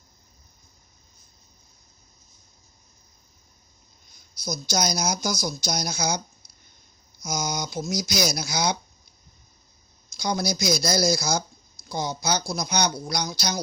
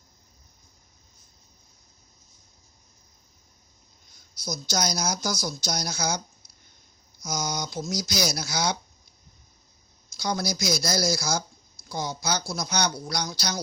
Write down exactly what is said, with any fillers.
สนใจนะครับถ้าสนใจนะครับผมมีเพจนะครับเข้ามาในเพจได้เลยครับก่อพระคุณภาพอู่รังช่าง